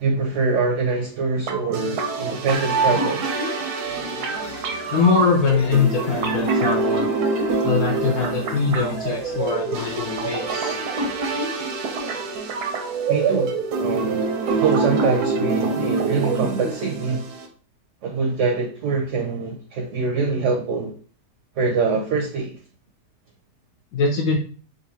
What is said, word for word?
Do you prefer organized tours or independent travel? I'm more of an independent traveler. I like to have the freedom to explore at my own pace. Me too. Um, though sometimes we feel really compensating, a good guided tour can can be really helpful for the first date. That's a good